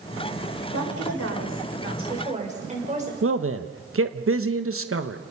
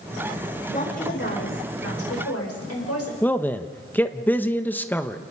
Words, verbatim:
Well then, get busy and discover it.